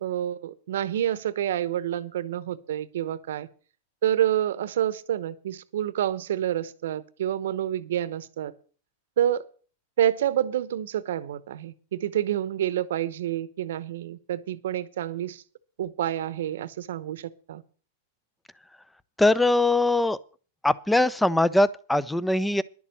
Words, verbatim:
अ, नाही असं काही आई-वडिलांकडनं होतंय किंवा काय. तर अ, असं असतं ना, की स्कूल काउन्सिलर असतात किंवा मनोविज्ञान असतात. तर त्याच्याबद्दल तुमचं काय मत आहे? की तिथे घेऊन गेलं पाहिजे की नाही? तर ती पण एक चांगली स उपाय आहे असं सांगू शकता? तर अ, आपल्या समाजात अजूनही